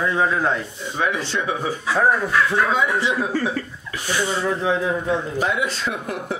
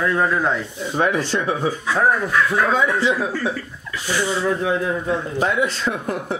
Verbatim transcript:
আমি বাইরে নাই বাইরে এসো বাইরে এসো বাইরে এসো বাইরে এসো